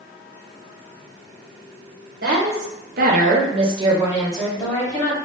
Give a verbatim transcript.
That is better, Miss Dearborn answered, though I cannot